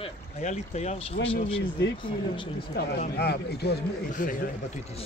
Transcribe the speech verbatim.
היה לי תייר שחשב שזה... Ah, it was, it was, but it is